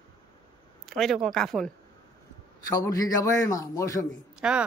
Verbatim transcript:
ওই রকম কাফুন সবুজ যাবে মা মৌসুমি হ্যাঁ